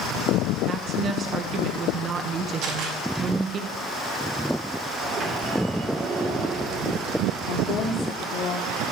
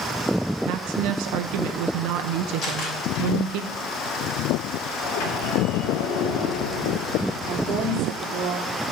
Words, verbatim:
Maxineff's argument would not new to him, wouldn't he? I'm going to